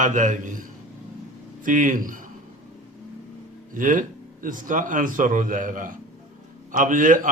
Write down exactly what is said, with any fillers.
आ जाएगी तीन, ये इसका आंसर हो जाएगा। अब ये